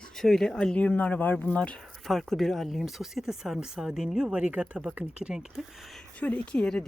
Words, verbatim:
Şöyle alliumlar var. Bunlar farklı bir allium. Sosyete sarımsağı deniliyor. Variegata bakın iki renkli. Şöyle iki yere